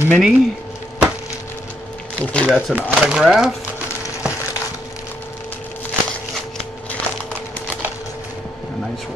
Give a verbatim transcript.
Mini. Hopefully that's an autograph. A nice